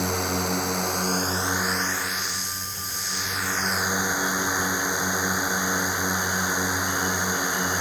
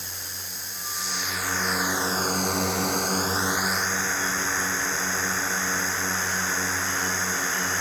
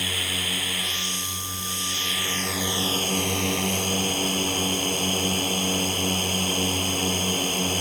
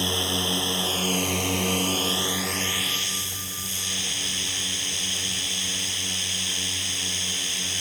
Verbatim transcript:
(no speech)